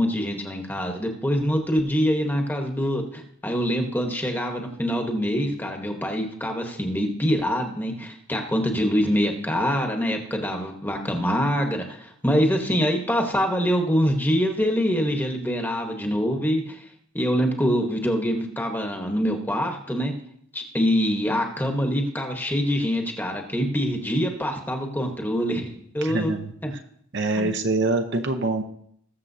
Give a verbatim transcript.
um monte de gente lá em casa. Depois, no outro dia, ia na casa do outro. Aí eu lembro quando chegava no final do mês, cara, meu pai ficava assim, meio pirado, né? Que a conta de luz meia cara, na época da vaca magra. Mas assim, aí passava ali alguns dias, ele, ele já liberava de novo e, e eu lembro que o videogame ficava no meu quarto, né? E a cama ali ficava cheia de gente, cara. Quem perdia passava o controle. Eu, É, isso aí é tempo bom.